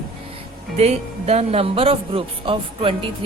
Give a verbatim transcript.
They, the number of groups of twenty-three